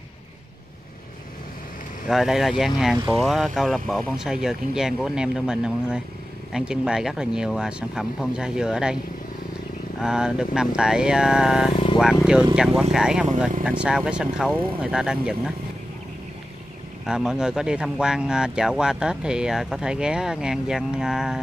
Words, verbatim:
Rồi đây là gian hàng của câu lạc bộ bonsai dừa Kiên Giang của anh em tụi mình nè mọi người. Đang trưng bày rất là nhiều à, sản phẩm bonsai dừa ở đây. À, được nằm tại à, quảng trường Trần Quang Khải nha mọi người, đằng sau cái sân khấu người ta đang dựng á. À, mọi người có đi tham quan à, chợ qua Tết thì à, có thể ghé ngang gian à,